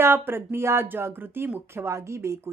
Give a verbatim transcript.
ಪ್ರಜ್ಞೆಯ ಜಾಗೃತಿ ಮುಖ್ಯವಾಗಿ ಬೇಕು.